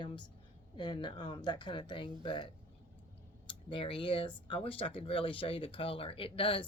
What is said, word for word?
and um, that kind of thing, but there he is. I wish I could really show you the color. It does